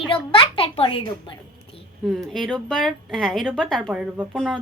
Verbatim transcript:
রোববার তারপরে রোববার অবধি। হুম এই রোববার, হ্যাঁ এই রোববার তারপরে রোববার, পনেরো